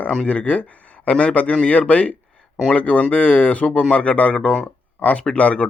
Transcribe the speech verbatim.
அமைஞ்சிருக்கு. அதுமாதிரி பார்த்திங்கன்னா நியர்பை உங்களுக்கு வந்து சூப்பர் மார்க்கெட்டாக இருக்கட்டும், ஹாஸ்பிட்டலாக இருக்கட்டும்,